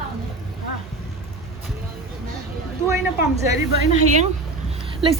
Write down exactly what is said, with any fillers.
two ꯑꯩꯅ ꯄꯥꯝꯖꯔꯤꯕ ꯑꯩꯅ ꯍꯌꯦꯡ ꯂꯩꯁꯥ